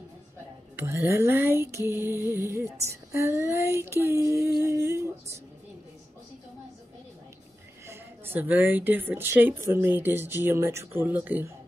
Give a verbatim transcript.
But I like it. I like it. It's a very different shape for me, this geometrical looking